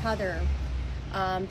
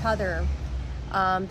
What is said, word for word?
Father, um,